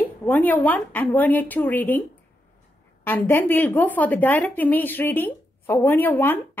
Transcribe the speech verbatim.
one year one and one year two reading. And then we'll go for the direct image reading for one year one